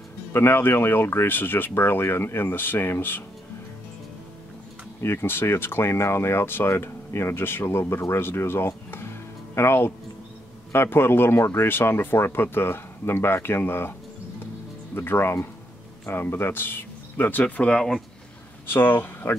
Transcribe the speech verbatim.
But now the only old grease is just barely in, in the seams. You can see it's clean now on the outside, you know, just a little bit of residue is all. And I'll I put a little more grease on before I put the them back in the the drum. Um, but that's that's it for that one. So I